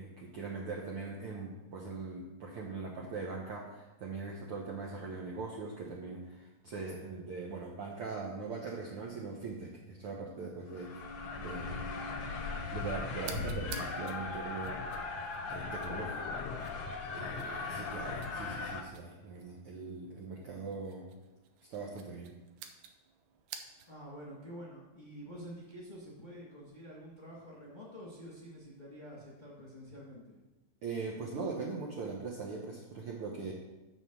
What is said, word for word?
que quiera meter también en, pues el, por ejemplo, en la parte de banca, también está todo el tema de desarrollo de negocios, que también se, de, bueno, banca, no banca tradicional, sino fintech, esto es la parte pues, de, de, de, de la banca, pero particularmente eh, tecnológica. Así que sí, sí, sí, sí, el, el mercado está bastante bien. Ah, bueno, qué bueno. ¿Y vos sentís que eso se puede conseguir algún trabajo remoto o sí o sí necesitarías estar presencialmente? Eh, pues no, depende mucho de la empresa. Hay empresas, por ejemplo, que